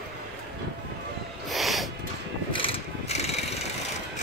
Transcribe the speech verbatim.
(no speech)